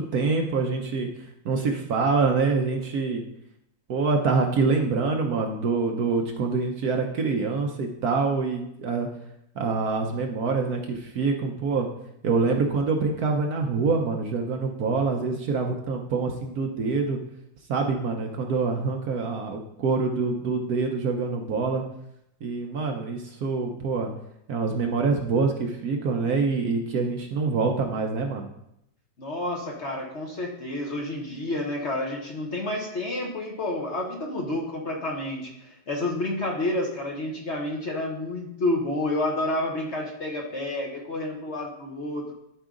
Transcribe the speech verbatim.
tempo, a gente não se fala, né? A gente, pô, tava aqui lembrando, mano, do, do, de quando a gente era criança e tal, e a- a- as memórias, né, que ficam, pô. Eu lembro quando eu brincava na rua, mano, jogando bola, às vezes tirava o tampão assim do dedo, sabe, mano? Quando arranca a- o couro do, do dedo jogando bola. E, mano, isso, pô, é umas memórias boas que ficam, né? E, e que a gente não volta mais, né, mano? Nossa, cara, com certeza. Hoje em dia, né, cara, a gente não tem mais tempo e, pô, a vida mudou completamente. Essas brincadeiras, cara, de antigamente era muito bom. Eu adorava brincar de pega-pega, correndo para um lado para o outro.